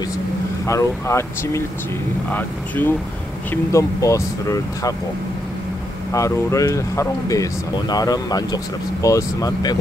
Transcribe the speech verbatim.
하루 아침 일찍 아주 힘든 버스를 타고 하루를 하롱베이에서 나름 만족스럽습니다. 버스만 빼고